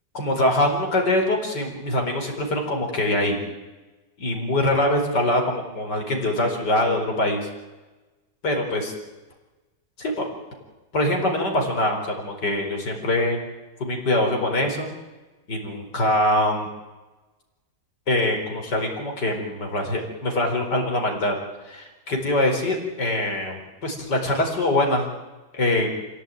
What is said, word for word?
Como trabajaba en un local de Xbox, sí, mis amigos siempre fueron como que de ahí. Y muy rara vez hablaba como con alguien de otra ciudad, de otro país. Pero pues, sí, por, por ejemplo, a mí no me pasó nada. O sea, como que yo siempre fui muy cuidadoso con eso y nunca eh, conocí a alguien como que me fuera a hacer, me fuera a hacer alguna maldad. ¿Qué te iba a decir? Eh, pues la charla estuvo buena. Eh,